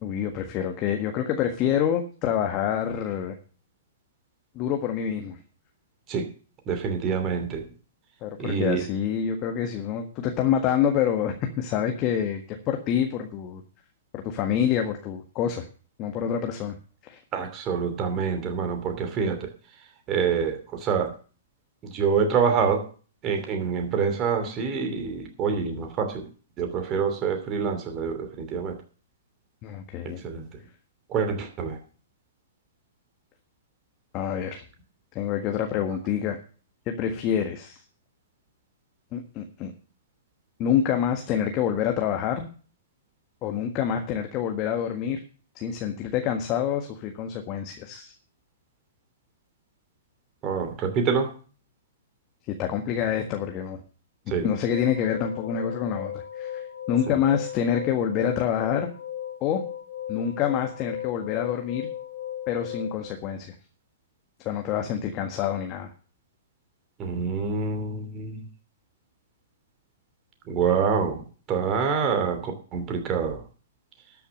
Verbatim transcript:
Uy, yo prefiero que, yo creo que prefiero trabajar duro por mí mismo. Sí, definitivamente. Pero porque Y así yo creo que si uno, tú te estás matando, pero sabes que, que es por ti, por tu, por tu familia, por tus cosas, no por otra persona. absolutamente, hermano, porque fíjate, eh, o sea, yo he trabajado en, en empresas así y, oye, y no es fácil. Yo prefiero ser freelancer, de- definitivamente. Ok. Excelente. Cuéntame. A ver, tengo aquí otra preguntita. ¿Qué prefieres? Mm, mm, mm. ¿Nunca más tener que volver a trabajar o nunca más tener que volver a dormir sin sentirte cansado o sufrir consecuencias? Oh, repítelo. Sí, está complicada esta porque no, no Sí, sé qué tiene que ver tampoco una cosa con la otra. Nunca sí. más tener que volver a trabajar o nunca más tener que volver a dormir, pero sin consecuencias. O sea, no te vas a sentir cansado ni nada. Mm, wow, está co- complicado.